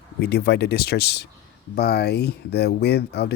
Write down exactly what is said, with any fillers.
we divided this church by the width of the